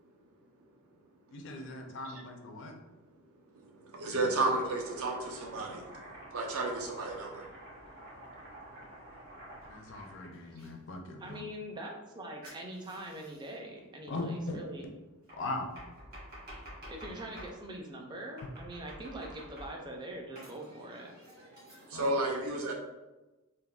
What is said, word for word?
You said, is there a time and place for what? Is there a time and place to talk to somebody? Like, try to get somebody number? That's all very good, man. Fuck it. I mean, that's like any time, any day, any oh. place, really. Wow. If you're trying to get somebody's number, I mean, I think, like, if the vibes are there, just go for it. So, like, if you was at